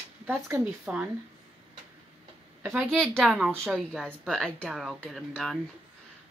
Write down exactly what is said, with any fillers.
that's going to be fun. If I get it done, I'll show you guys, but I doubt I'll get them done.